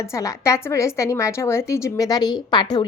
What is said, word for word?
झाला. त्याच वेळेस त्यांनी माझ्यावर ती जिम्मेदारी पाठवली.